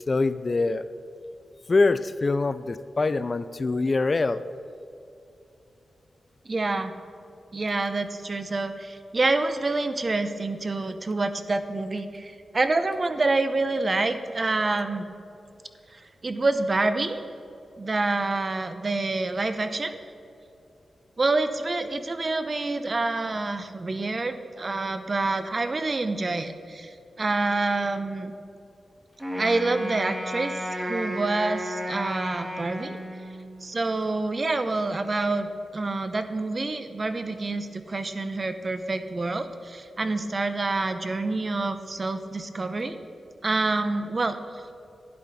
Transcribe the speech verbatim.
So if the first film of the Spider-Man two I R L. Yeah, yeah, that's true. So yeah, it was really interesting to to watch that movie. Another one that I really liked, um, it was Barbie, the the live action. Well, it's re- it's a little bit uh, weird, uh, but I really enjoy it. Um, I love the actress who was uh, Barbie. So yeah, well, about uh, that movie, Barbie begins to question her perfect world and start a journey of self-discovery. Um, well,